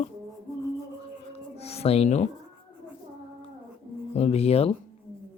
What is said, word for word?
সাইনো ভিয়াল